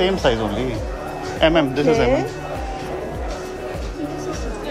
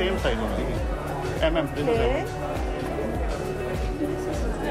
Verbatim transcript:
Same size only. M M. This okay. is M M.